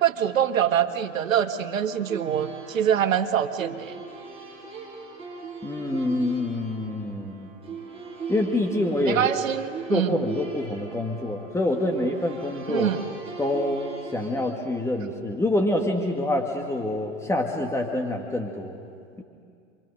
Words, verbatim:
会主动表达自己的热情跟兴趣，我其实还蛮少见的耶。嗯，因为毕竟我也没关系做过很多不同的工作，嗯、所以我对每一份工作都想要去认识。如果你有兴趣的话，其实我下次再分享更多。